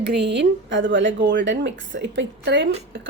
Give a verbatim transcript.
Green, അതുപോലെ golden mix. ഇപ്പം ഇത്രയും